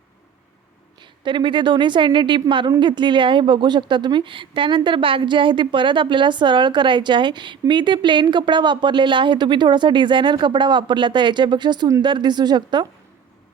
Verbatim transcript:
तरी मी ते दोन्ही साईडने टीप मारून घेतलेली आहे, बघू शकता तुम्ही। त्यानंतर बॅग जी आहे ती परत आपल्याला सरळ करायची आहे। मी ते प्लेन कपडा वापरलेला आहे, तुम्ही थोडासा डिझायनर कपडा वापरला तर याच्यापेक्षा सुंदर दिसू शकतं।